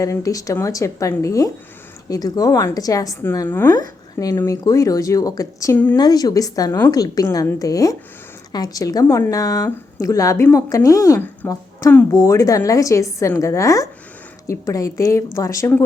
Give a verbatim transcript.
అంటే ఇష్టమో చెప్పండి. ఇదిగో వంట చేస్తున్నాను నేను. మీకు ఈరోజు ఒక చిన్నది చూపిస్తాను, క్లిప్పింగ్ అంతే. యాక్చువల్గా మొన్న గులాబీ మొక్కని మొత్తం బోడి దానిలాగా చేసేసాను కదా. ఇప్పుడైతే వర్షం